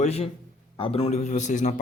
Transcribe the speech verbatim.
Hoje, abram o livro de vocês na